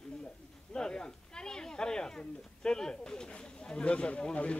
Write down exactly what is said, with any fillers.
கரையான் cell cell